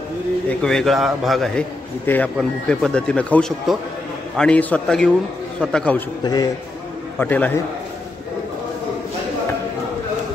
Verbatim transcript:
एक वेगळा भाग आहे, इथे आपण बुफे पद्धतीने खाऊ शकतो आणि स्वतः घेऊन स्वतः खाऊ शकतो. हे हॉटेल आहे.